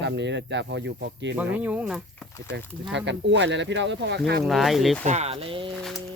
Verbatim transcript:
ตามนี้นะจ๊ะพออยู่พอกินบ่มียุงนะแต่ถ้ากันอ้วนเลยแล้วพี่น้องเออเพราะว่ายุงลายเล็กป่าเลย